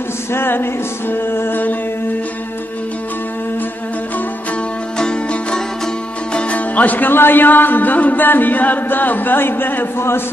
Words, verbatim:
seni seni aşkınla yandım ben yarda bey vefası